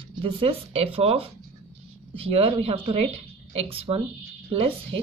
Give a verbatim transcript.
This is f of, here we have to write x one plus h